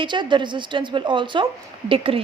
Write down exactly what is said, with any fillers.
the resistance will also decrease.